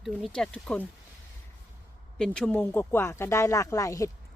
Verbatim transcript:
ดูนี่จ้ะทุกคนเป็นชั่วโมงกว่าๆก็ได้หลากหลายเห็ด